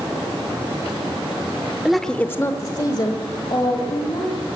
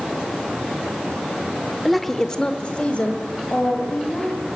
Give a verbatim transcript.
Lucky it's not the season. Or